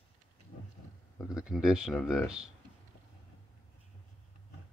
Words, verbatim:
Look at the condition of this.